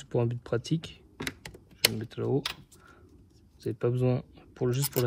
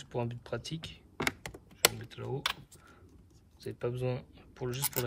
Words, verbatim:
C'est pour un but pratique. Je vais le mettre là-haut. Vous n'avez pas besoin, pour le juste pour la